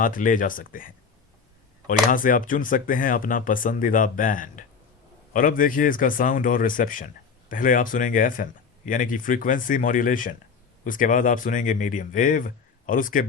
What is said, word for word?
हाथ ले जा सकते हैं और यहाँ से आप चुन सकते हैं अपना पसंदीदा बैंड। और अब देखिए इसका साउंड और रिसेप्शन। पहले आप सुनेंगे एफ एम यानी कि फ्रीक्वेंसी मॉड्यूलेशन, उसके बाद आप सुनेंगे मीडियम वेव और उसके